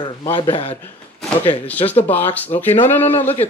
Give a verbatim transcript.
My bad. Okay, it's just a box. Okay, no, no, no, no. Look at